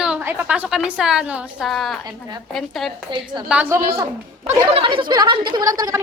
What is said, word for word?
No, ay papasok kami sa ano sa entrance. Bagong sa. Pagpunta kami sa eskwelahan kasi wala talaga kami